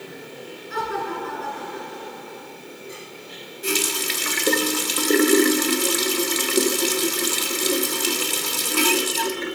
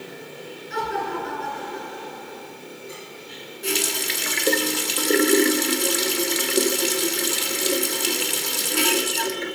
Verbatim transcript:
(no speech)